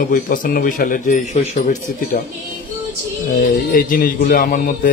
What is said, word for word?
নব্বই পঁচানব্বই সালের যে শৈশবের স্মৃতিটা, এই জিনিসগুলো আমার মধ্যে